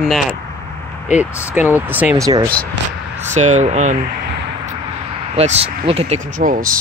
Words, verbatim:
that it's going to look the same as yours. So, um, let's look at the controls.